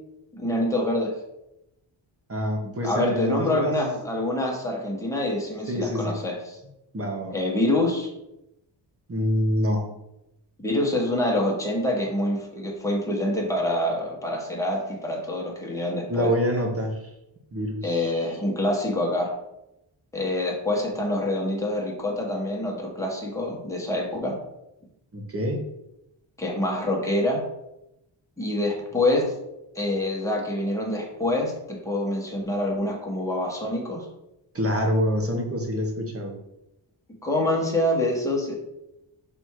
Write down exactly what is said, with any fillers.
Enanitos Verdes. Ah, puede A ser ver, te Enanitos nombro algunas, Verdes. algunas argentinas y decime si Sí, las sí, sí. conoces. Va, va, va. Eh, Virus. Mm, no. Virus es una de los ochenta que, es muy, inf- que fue influyente para, para Cerati, para todos los que vinieron La voy después. a anotar. Eh, Virus. es un clásico acá. Eh, después están Los Redonditos de Ricota también, otro clásico de esa época, Ok. que es más rockera. Y después, eh, ya que vinieron después, te puedo mencionar algunas como Babasónicos. Claro, Babasónicos sí la he escuchado. Cómanse a besos.